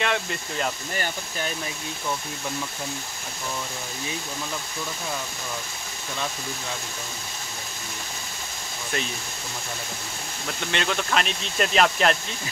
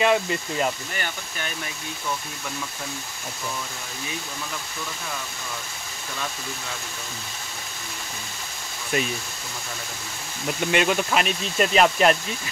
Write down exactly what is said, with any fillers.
क्या बेचते हो यहाँ पे? मैं यहाँ पर चाय, मैगी, कॉफ़ी, बन मक्खन और यही मतलब थोड़ा सा सलाद सलूद बना देता हूँ। सही है, मसाला का बना। मतलब मेरे को तो खाने की इच्छा थी आपके हाथ की।